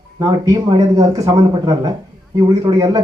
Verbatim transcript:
ನಾವು ಟೀಮ್ ಮಾಡಿದಕ್ಕೆ ಸಂಬಂಧಪಟ್ಟಿರಲ್ಲ ಈ ಉಳಿದೊಳಗೆ ಎಲ್ಲ